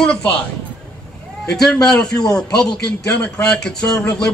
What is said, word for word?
unified. It didn't matter if you were Republican, Democrat, conservative, liberal.